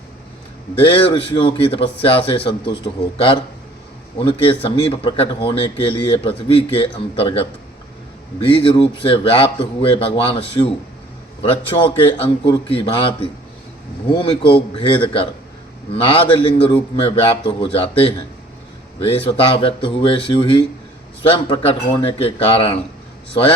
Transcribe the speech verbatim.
देव ऋषियों की तपस्या से संतुष्ट होकर उनके समीप प्रकट होने के लिए पृथ्वी के अंतर्गत बीज रूप से व्याप्त हुए भगवान शिव वृक्षों के अंकुर की भांति भूमि को भेद कर नादलिंग रूप में व्याप्त हो जाते हैं। वे स्वतः व्यक्त हुए शिव ही स्वयं प्रकट होने के कारण स्वयं